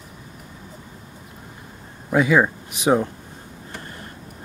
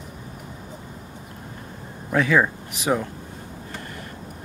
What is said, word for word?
right here. So